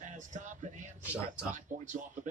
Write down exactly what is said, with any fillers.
Shot top.